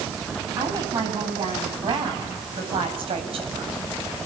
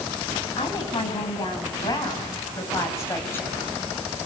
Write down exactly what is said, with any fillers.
"I make my home down on the ground," replied Striped Chipmunk.